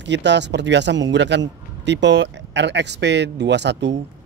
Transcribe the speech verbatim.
kita seperti biasa menggunakan tipe R X P dua puluh satu